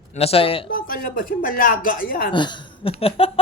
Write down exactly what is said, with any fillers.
Nasa... Bakal na ba siya? Malaga yan.